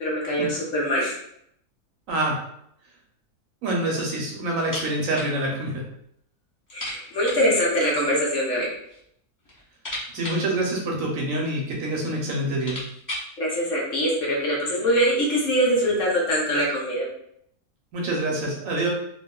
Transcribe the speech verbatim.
pero me cayó súper mal. Bueno, eso sí es una mala experiencia, arruina la comida. Muy interesante la conversación de hoy. Sí, muchas gracias por tu opinión y que tengas un excelente día. Gracias a ti, espero que la pases muy bien y que sigas disfrutando tanto la comida. Muchas gracias. Adiós.